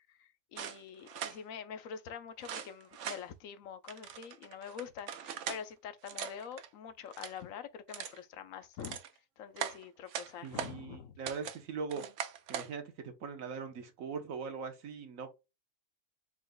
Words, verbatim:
Y, y sí me, me frustra mucho porque me lastimo o cosas así y no me gusta. Pero si tartamudeo mucho al hablar, creo que me frustra más. Entonces sí, tropezar. Y la verdad es que sí, luego, imagínate que te ponen a dar un discurso o algo así y no